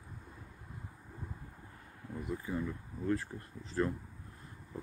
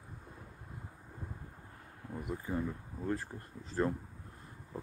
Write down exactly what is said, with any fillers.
Вот закинули лычку, ждем.